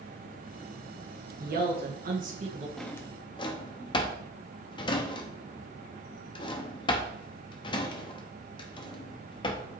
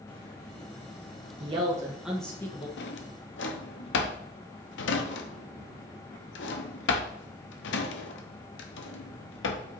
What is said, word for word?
He yelled an unspeakable